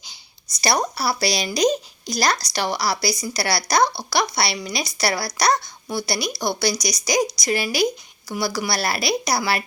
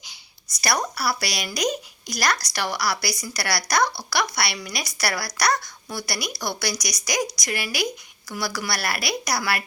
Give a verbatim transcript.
Stove ఆపేయండి. ఇలా stove ఆపేసిన తర్వాత ఒక ఫైవ్ మినిట్స్ తర్వాత మూతని ఓపెన్ చేస్తే చూడండి గుమ్మగుమ్మలాడే టమాటా